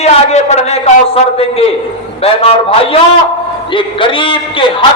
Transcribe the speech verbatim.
आगे बढ़ने का अवसर देंगे। बहनों और भाइयों, ये गरीब के हक